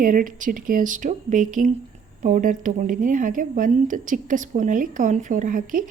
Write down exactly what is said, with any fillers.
ಎರಡು ಚಿಟಿಕೆಯಷ್ಟು baking powder ತೊಗೊಂಡಿದ್ದೀನಿ. ಹಾಗೆ ಒಂದು ಚಿಕ್ಕ ಸ್ಪೂನಲ್ಲಿ ಕಾರ್ನ್ಫ್ಲೋರ್ ಹಾಕಿ